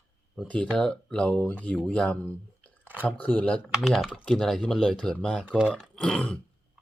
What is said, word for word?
บางทีถ้าเราหิวยามค่ำคืนแล้วไม่อยากกินอะไรที่มันเลยเถิดมากก็